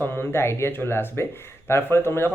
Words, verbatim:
সম্বন্ধে আইডিয়া চলে আসবে। তার ফলে তোমরা যখন